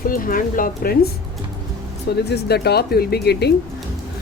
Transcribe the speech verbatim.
full hand block prints. So this is the top you will be getting.